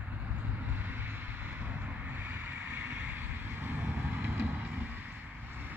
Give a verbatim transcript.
(no speech)